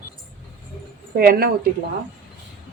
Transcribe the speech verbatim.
இப்போ எண்ணெய் ஊற்றிக்கலாம்.